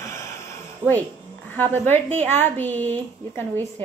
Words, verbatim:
Wait. Happy birthday, Abby. You can wish her.